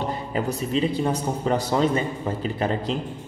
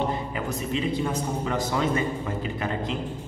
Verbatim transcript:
É você vir aqui nas configurações, né? Vai clicar aqui